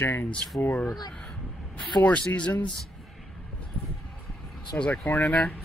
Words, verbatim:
James for four seasons. Smells like corn in there.